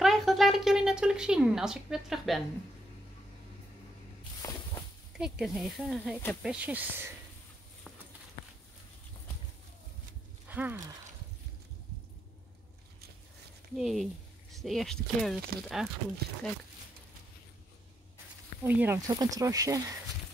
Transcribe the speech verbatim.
krijg, dat laat ik jullie natuurlijk zien als ik weer terug ben. Kijk eens even, ik heb besjes. Ha. Jee, het is de eerste keer dat het wordt aangegroeid. Kijk. Oh, hier hangt ook een trosje.